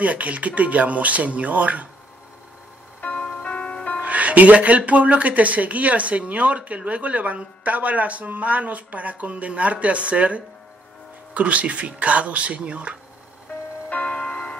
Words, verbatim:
de aquel que te llamó Señor. Y de aquel pueblo que te seguía, Señor, que luego levantaba las manos para condenarte a ser crucificado, Señor.